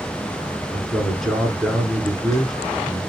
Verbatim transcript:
I've got a job down near the bridge.